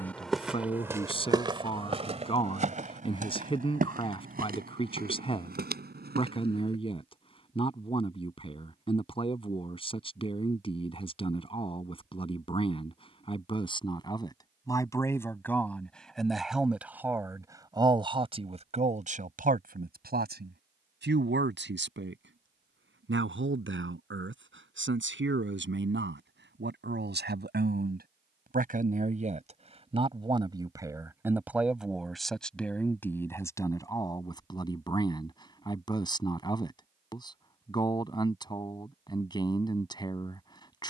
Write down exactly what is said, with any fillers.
and a foe who so far had gone in his hidden craft by the creature's head. Reckon there yet, not one of you pair. In the play of war, such daring deed has done it all with bloody brand. I boast not of it. My brave are gone, and the helmet hard, all haughty with gold, shall part from its plotting. Few words he spake. Now hold thou, earth, since heroes may not what earls have owned. Brecca ne'er yet, not one of you pair. In the play of war, such daring deed has done it all with bloody brand. I boast not of it. Gold untold and gained in terror,